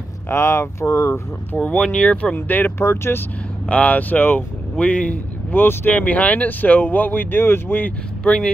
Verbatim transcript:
uh, for for one year from the date of purchase. Uh, so we will stand behind it. So what we do is we bring these